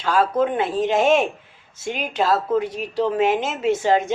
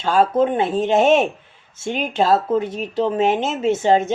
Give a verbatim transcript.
ठाकुर नहीं रहे। श्री ठाकुर जी तो मैंने विसर्जन